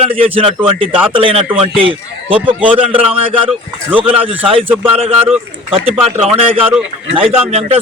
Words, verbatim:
చేసినటువంటి దాతలైనటువంటి కొప్పు కోదండరామయ్య గారు, లోకరాజు సాయి సుబ్బారావు గారు, పత్తిపాటి రమణయ్య గారు, నైదాం వెంకటేశ్వర